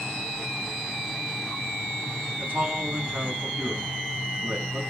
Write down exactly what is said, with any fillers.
A tall and powerful hero who had